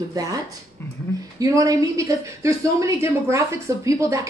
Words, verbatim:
of that. Mm-hmm. You know what I mean? Because there's so many demographics of people that